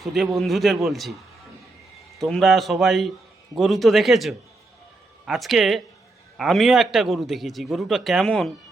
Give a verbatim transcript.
খুদে বন্ধুদের বলছি, তোমরা সবাই গরু তো দেখেছো, আজকে আমিও একটা গরু দেখেছি। গরুটা কেমন